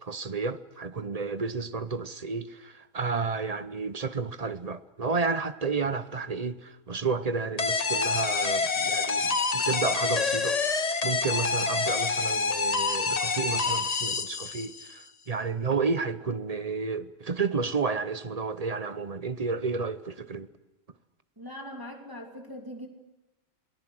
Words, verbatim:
خاص بيا، هيكون بيزنس برضه، بس ايه، آه يعني بشكل مختلف بقى، اللي هو يعني حتى ايه، يعني هفتح لي ايه مشروع كده، يعني الناس كلها يعني بتبدا بحاجه بسيطه. ممكن مثلا ابدا مثلا آه، بكافيه مثلا، بس ما يكونش كافيه، يعني اللي هو ايه، هيكون آه، فكره مشروع يعني اسمه دوت ايه يعني. عموما انت ايه رايك في الفكره دي؟ لا انا معاك مع الفكره دي جدا.